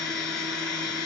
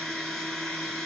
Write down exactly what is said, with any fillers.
(no speech)